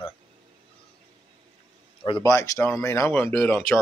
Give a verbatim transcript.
or the Blackstone. I mean, I'm going to do it on charcoal.